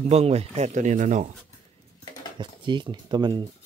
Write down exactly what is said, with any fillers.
เบิ้งไว้แพทย์ตัวนี้นะเนาะแบบจิกนี่ตัวมัน